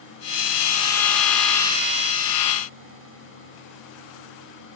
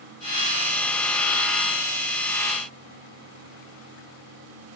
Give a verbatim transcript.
(no speech)